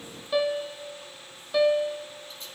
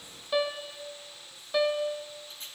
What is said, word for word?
(no speech)